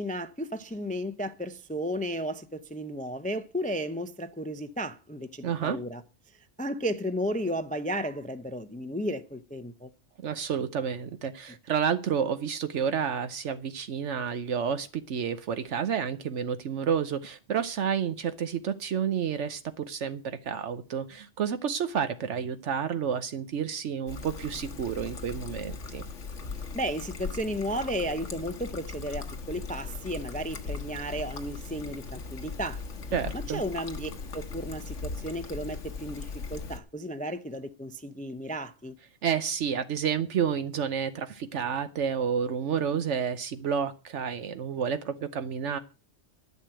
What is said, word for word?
più facilmente a persone o a situazioni nuove, oppure mostra curiosità invece di Ah-ah. paura. Anche tremori o abbaiare dovrebbero diminuire col tempo. Assolutamente. Tra l'altro ho visto che ora si avvicina agli ospiti e fuori casa è anche meno timoroso, però sai, in certe situazioni resta pur sempre cauto. Cosa posso fare per aiutarlo a sentirsi un po' più sicuro in quei momenti? Beh, in situazioni nuove aiuta molto procedere a piccoli passi e magari premiare ogni segno di tranquillità. Ma c'è Certo. un ambiente oppure una situazione che lo mette più in difficoltà? Così magari ti do dei consigli mirati. Eh sì, ad esempio in zone trafficate o rumorose si blocca e non vuole proprio camminare.